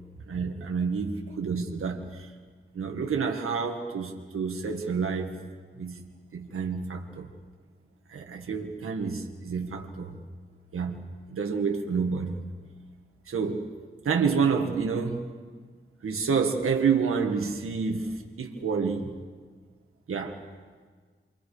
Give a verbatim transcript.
and I and I give kudos to that. You know, looking at how to to set your life with the time factor, I, I feel time is, is a factor. Yeah, it doesn't wait for nobody. So time is one of, you know, resource everyone receive equally. Yeah,